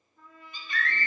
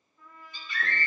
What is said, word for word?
(no speech)